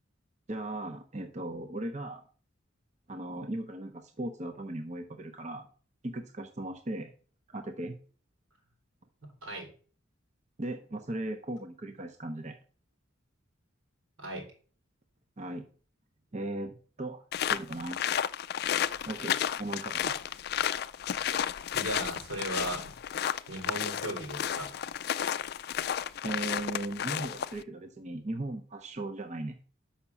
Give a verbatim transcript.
じゃあ、えっと、俺が、あの、今からなんかスポーツのために思い浮かべるから、いくつか質問して当てて、はい。で、まあ、それ交互に繰り返す感じで。はい。はい。えーっと、どうかな。OK、思い浮かべた。じゃあ、それは日本の競技ですか？えー、日本でやってるけど別に日本発祥じゃないね。